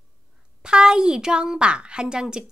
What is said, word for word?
拍一张吧, 한 장 찍자.